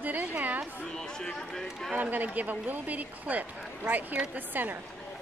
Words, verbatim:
it in half, and I'm going to give a little bitty clip right here at the center.